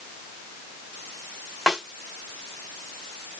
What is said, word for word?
(no speech)